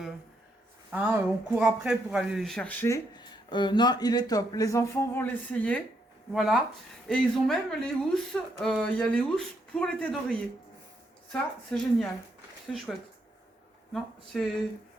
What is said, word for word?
hein, on court après pour aller les chercher. Euh, non, il est top. Les enfants vont l'essayer. Voilà. Et ils ont même les housses. Euh, il y a les housses pour l'été d'oreiller. Ça, c'est génial. C'est chouette. Non, c'est